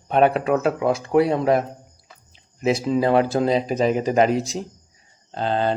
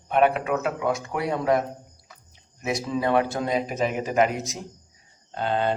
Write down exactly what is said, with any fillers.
Farakka টোলটা cross করেই আমরা rest নেওয়ার জন্য একটা জায়গাতে দাঁড়িয়েছি। আর